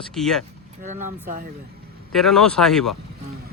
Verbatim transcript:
ਕੀ ਹੈ? ਮੇਰਾ ਨਾਮ ਸਾਹਿਬ ਹੈ। ਤੇਰਾ ਨਾਮ ਸਾਹਿਬ ਆ?